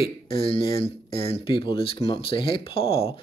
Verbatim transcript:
And, and, and people just come up and say, hey, Paul,